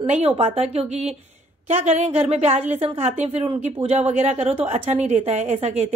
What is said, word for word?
नहीं हो पाता, क्योंकि क्या करें, घर में प्याज लहसुन खाते हैं, फिर उनकी पूजा वगैरह करो तो अच्छा नहीं रहता है, ऐसा कहते हैं।